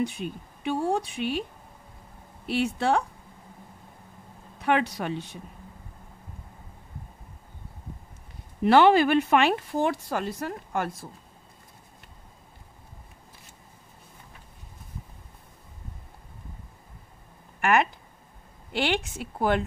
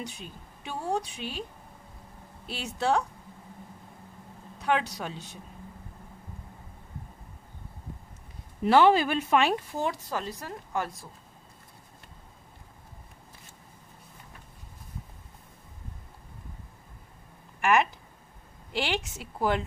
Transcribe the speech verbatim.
three. two, three is the third solution. Now we will find fourth solution also. At x equal